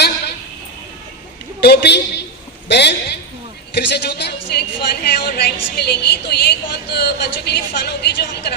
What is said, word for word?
टोपी, बेल्ट, फिर से जूता। एक फन है और रैंक्स मिलेंगी, तो ये बहुत बच्चों के लिए फन होगी जो हम